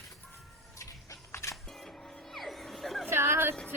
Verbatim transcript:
চা হচ্ছে